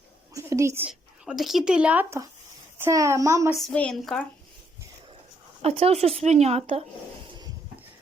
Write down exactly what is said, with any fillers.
Ось подивіться, отакі телята. Це мама свинка. А це ось свинята.